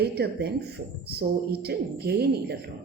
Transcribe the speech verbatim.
greater than four. So it gain electron.